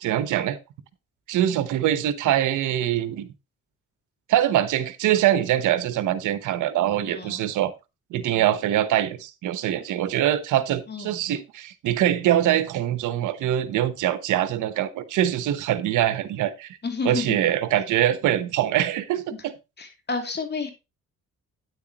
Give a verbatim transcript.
怎样讲呢？就是说不会是太，它是蛮健康，就是像你这样讲，就是蛮健康的，然后也不是嗯说一定要非要戴眼有色眼镜。我觉得它这这嗯些你可以吊在空中啊，就是用脚夹着那钢管，确实是很厉害，很厉害，而嗯，且我感觉会很痛哎。呃，是会